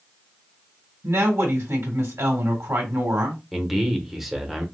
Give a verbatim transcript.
Now what do you think of Miss Eleanor? Cried Nora. Indeed, he said, I'm